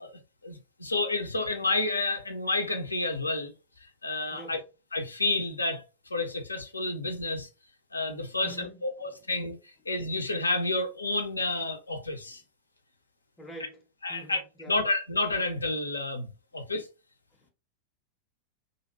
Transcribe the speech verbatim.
so in, so in my uh, in my country as well, uh, Yep. I I feel that for a successful business, uh, the first and Mm-hmm. foremost thing is you should have your own uh, office, Right. and, and Mm-hmm. Yeah. not a, not a rental um office.